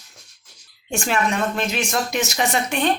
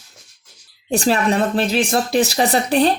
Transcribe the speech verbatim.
इसमें आप नमक मिर्च भी इस वक्त टेस्ट कर सकते हैं।